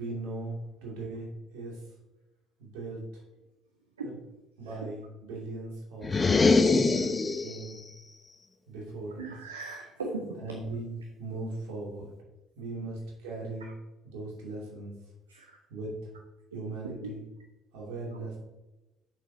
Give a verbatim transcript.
we know today is built by billions of before us, and we move forward. We must carry those lessons with humanity, awareness,